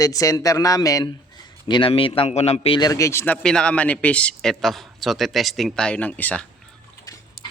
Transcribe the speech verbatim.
dead center namin, ginamitan ko ng filler gauge na pinakamanipis. Ito, so te-testing tayo ng isa.